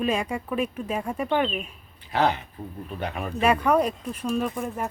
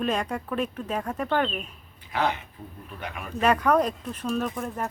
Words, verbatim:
ফুলগুলো এক এক করে একটু দেখাতে পারবে? হ্যাঁ, ফুলগুলো তো দেখানো, দেখাও একটু সুন্দর করে দেখাও।